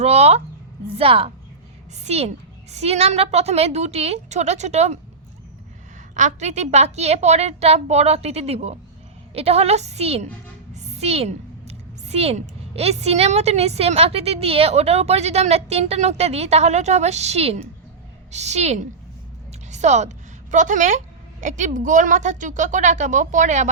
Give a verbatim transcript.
র জা scene scene আমরা প্রথমে দুটি ছোট ছোট আকৃতি বাঁকিয়ে পরেরটা বড় আকৃতি দিব। এটা হলো সিন সিন সিন এই সিনের মতনই সেম আকৃতি দিয়ে ওটার উপরে যদি আমরা তিনটা নোক্তা দিই তাহলে ওটা হবে শিন শিন। সদ প্রথমে একটি গোল মাথা চুক্কা করে আঁকাবো, পরে আবার